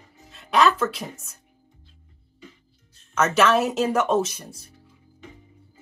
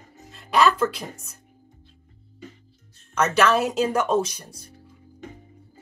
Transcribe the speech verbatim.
Africans are dying in the oceans.